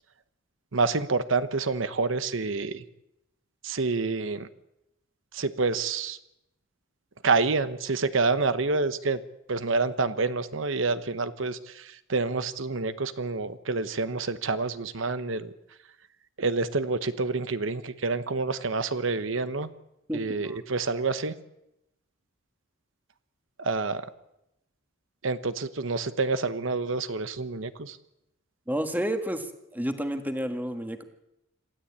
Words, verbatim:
más importantes o mejores si, si, si pues caían, si se quedaban arriba es que pues no eran tan buenos, ¿no? Y al final pues tenemos estos muñecos como que le decíamos el Chavas Guzmán, el, el este, el Bochito Brinqui Brinqui, que eran como los que más sobrevivían, ¿no? Y, y pues algo así. Ah, entonces pues no sé si tengas alguna duda sobre esos muñecos. No sé, pues yo también tenía algunos muñecos.